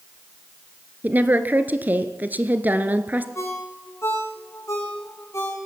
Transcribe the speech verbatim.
It never occurred to Kate that she had done an unprecedented